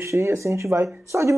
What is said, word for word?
e assim a gente vai só diminuindo